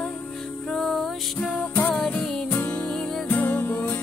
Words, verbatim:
প্রশ্ন করে